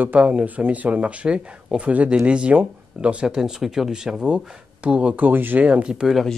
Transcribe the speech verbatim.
Dopa ne soit mis sur le marché, on faisait des lésions dans certaines structures du cerveau pour corriger un petit peu la rigidité.